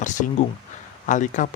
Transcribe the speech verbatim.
tersinggung. Alika